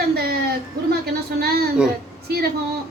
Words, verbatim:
அந்த குருமாக்கு என்ன சொன்னேன், சீரகம்